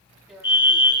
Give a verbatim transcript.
Thank you.